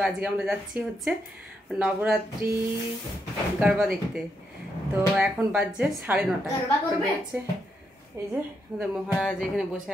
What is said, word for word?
আজকে আমরা যাচ্ছি হচ্ছে নবরাত্রি গরবা দেখতে। তো এখন বাজছে সাড়ে নটা। তো বেরোচ্ছে এই যে আমাদের মহারাজ এখানে বসে